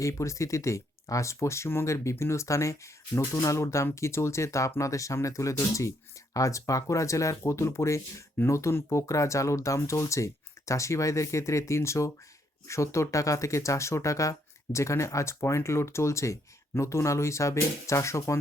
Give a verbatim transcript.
এই পরিস্থিতিতে আজ পশ্চিমবঙ্গের বিভিন্ন স্থানে নতুন আলুর দাম কি চলছে তা আপনাদের সামনে তুলে ধরছি। আজ বাঁকুড়া জেলার কতুলপুরে নতুন পোকরাজ আলুর দাম চলছে চাষি ভাইদের ক্ষেত্রে তিনশো সত্তর টাকা থেকে চারশো টাকা, যেখানে আজ পয়েন্ট লোড চলছে নতুন আলু হিসাবে চারশো